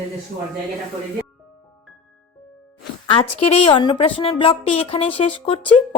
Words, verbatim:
আজকের এই অন্নপ্রাশনের ব্লগটি এখানে শেষ করছি।